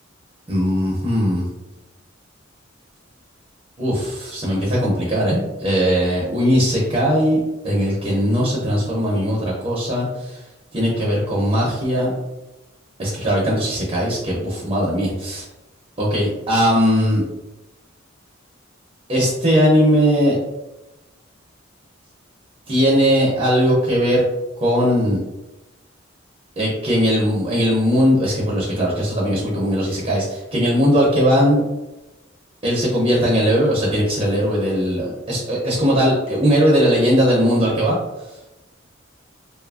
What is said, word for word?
Mhm. Uf, se me empieza a complicar, ¿eh? Eh, un isekai en el que no se transforman en otra cosa, tiene que ver con magia. Es que claro, hay tantos isekais que, uf, madre mía. Ok, am, este anime tiene algo que ver con eh, que en el, en el mundo, es que bueno, es que claro, es que esto también es muy común en los isekais, que en el mundo al que van él se convierta en el héroe, o sea, tiene que ser el héroe del... Es, es como tal, un héroe de la leyenda del mundo al que va.